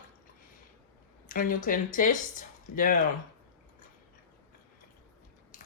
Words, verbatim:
and you can taste the